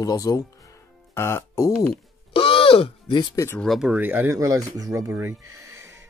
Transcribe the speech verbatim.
nozzle. Uh, ooh, uh, this bit's rubbery. I didn't realise it was rubbery.